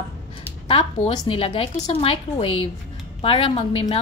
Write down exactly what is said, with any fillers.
Tapos, nilagay ko sa microwave para magme-melt